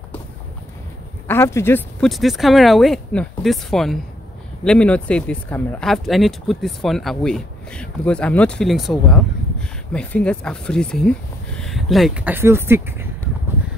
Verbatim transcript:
I have to just put this camera away. No, this phone. Let me not say this camera. I have to, I need to put this phone away because I'm not feeling so well. My fingers are freezing. Like I feel sick.